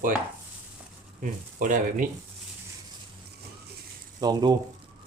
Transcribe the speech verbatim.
โอ้ยอืมพอได้แบบนี้ลองดู